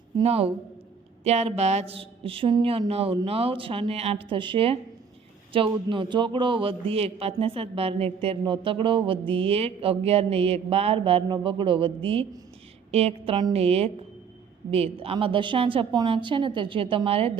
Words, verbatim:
નવ, ત્યારબાદ શૂન્ય નવ નવ, છ ને આઠ થશે ચૌદનો ચોકડો, વધી એક, પાંચને સાત, બાર ને એક, તેરનો તગડો, વધી એક, અગિયાર ને એક બાર, બારનો બગડો, વધી એક, ત્રણ ને એક બે. આમાં દશાંશ અપૂર્ણાંક છે ને, તો જે તમારે